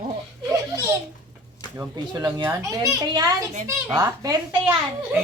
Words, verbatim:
fifteen. Limang piso lang yan? twenty yan. Ha? twenty yan.